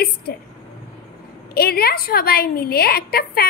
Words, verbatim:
এরা সবাই মিলে একটা